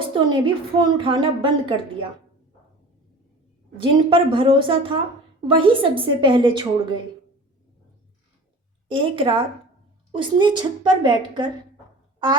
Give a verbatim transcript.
दोस्तों ने भी फ़ोन उठाना बंद कर दिया। जिन पर भरोसा था वही सबसे पहले छोड़ गए। एक रात उसने छत पर बैठकर